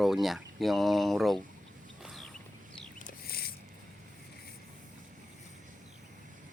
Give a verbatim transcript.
row niya, yung row.